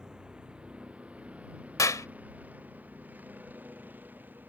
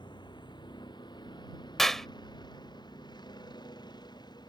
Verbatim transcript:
(no speech)